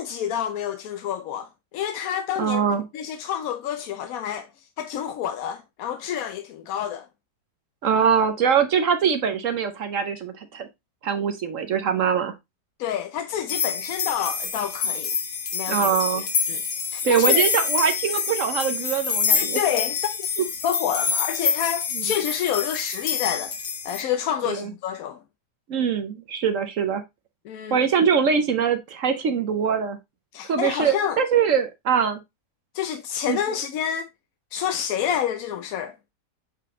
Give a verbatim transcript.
辑倒没有听说过，因为他当年那些创作歌曲好像还还挺火的，然后质量也挺高的。哦，主要就是他自己本身没有参加这个什么贪贪贪污行为，就是他妈妈。对，他自己本身倒倒可以，没有问题。嗯，对，我今天想我还听了不少他的歌呢，我感觉。对，可火了嘛，而且他确实是有这个实力在的，呃，是个创作型歌手。嗯，是的，是的。嗯，关于像这种类型的还挺多的，特别是，但是啊，就是前段时间说谁来着这种事儿，